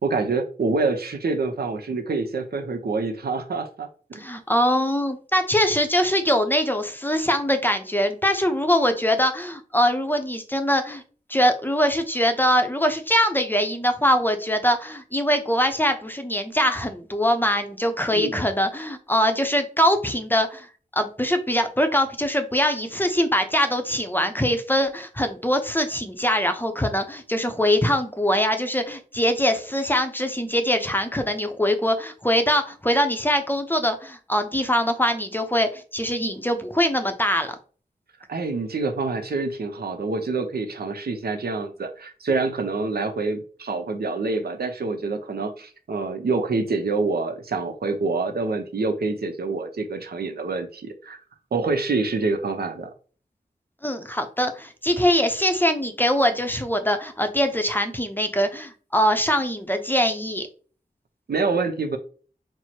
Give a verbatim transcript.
我感觉我为了吃这顿饭，我甚至可以先飞回国一趟。哦，那确实就是有那种思乡的感觉。但是如果我觉得，呃，如果你真的觉，如果是觉得，如果是这样的原因的话，我觉得，因为国外现在不是年假很多嘛，你就可以可嗯，能，呃，就是高频的。呃，不是比较，不是高频，就是不要一次性把假都请完，可以分很多次请假，然后可能就是回一趟国呀，就是解解思乡之情，解解馋。可能你回国回到回到你现在工作的呃地方的话，你就会其实瘾就不会那么大了。哎，你这个方法确实挺好的，我觉得我可以尝试一下这样子。虽然可能来回跑会比较累吧，但是我觉得可能，呃，又可以解决我想回国的问题，又可以解决我这个成瘾的问题。我会试一试这个方法的。嗯，好的，今天也谢谢你给我就是我的呃电子产品那个呃上瘾的建议。没有问题，不